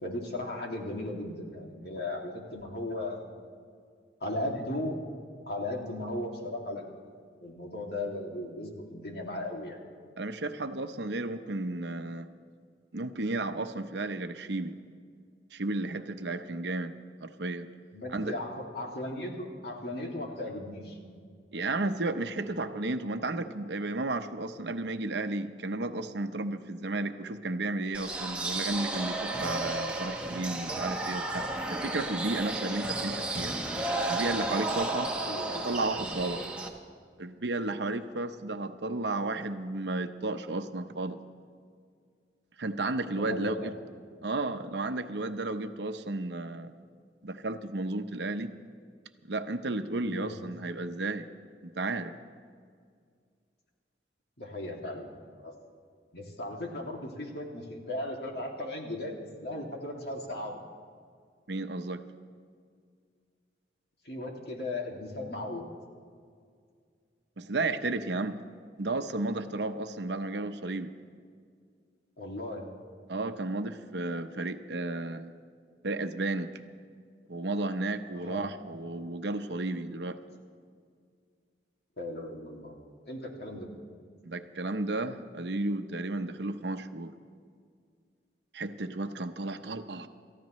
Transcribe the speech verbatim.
فدي بصراحة حاجة جميلة جدا، يعني هي على قد ما هو على قده على قد ما هو بصراحة، لا، الموضوع ده بيظبط الدنيا معاه قوي يعني. انا مش شايف حد اصلا غيره ممكن آه، ممكن يلعب اصلا في الاهلي غير الشيبي. الشيبي اللي حته لعيب كان جامد حرفيا. بس عندك عقل- عقلانيته عقلانيته ما بتعجبنيش. يا عم سيبك، مش حته عقليته، ما انت عندك امام عاشور اصلا قبل ما يجي الاهلي كان الواد اصلا متربي في الزمالك، وشوف كان بيعمل ايه اصلا، والاغاني اللي كان بيشوفها على صلاح الدين ومش عارف ايه وبتاع. الفكره في البيئه نفسها اللي انت بتنشأ فيها، البيئه اللي حواليك فاصله هتطلع واحد صالح، البيئه اللي حواليك فاسده هتطلع واحد ما يطاقش اصلا خالص. فانت عندك الواد لو جبت، والله. اه لو عندك الواد ده لو جبته اصلا آه، دخلته في منظومه الاهلي، لا انت اللي تقول لي اصلا هيبقى ازاي، انت عارف. دي حقيقة فعلا. بس بس على فكرة برضه في شوية ناشئين، في يعني شوية عيال طالعين جداد الأهلي لحد دلوقتي مش عايز يصعدهم. مين قصدك؟ في واد كده ابن سيد معوض. بس ده هيحترف يا عم، ده اصلا ماضي احتراف اصلا بعد ما جاله صليبي. والله. اه كان ماضي في فريق آه فريق اسباني، ومضى هناك اه، وراح و- وجاله صليبي دلوقتي. لا اله الا الله، امتى الكلام ده؟ ده الكلام ده اديله تقريبا داخله في خمس شهور. حتة واد كان طالع طلقة.